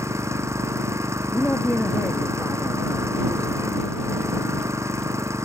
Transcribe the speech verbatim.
Do not be in a hurry, Father.